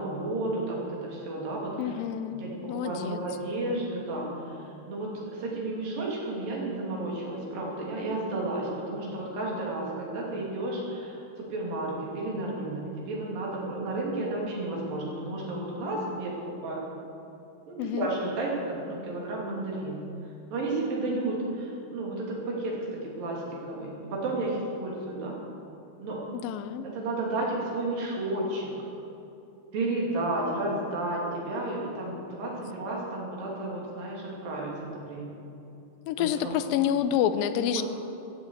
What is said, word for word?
работу, там вот это все, да, вот. Мгм. Я не покупаю много Молодец. одежды, да. Но вот с этими мешочками я не заморочилась, правда. Я я сдалась, потому что вот каждый раз, когда ты идешь в супермаркет или на рынок, тебе вот надо б на рынке это вообще невозможно, потому что вот у нас, где я покупаю, ну, ты Мгм. спрашиваешь: "Дай мне там, ну, килограмм мандарин". Но они себе дают, ну, вот этот пакет, кстати, пластиковый. Потом я их использую, да. Но Да. это надо дать им свой мешочек, передать, раздать. Тебя, э, там двадцать раз там куда-то, вот знаешь, отправить за это время. Ну, то есть это просто неудобно, это лишь